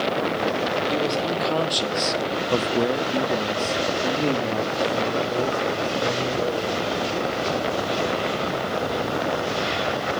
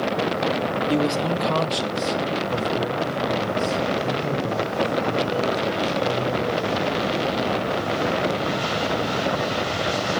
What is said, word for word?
He was unconscious of where he was when he walked over the road.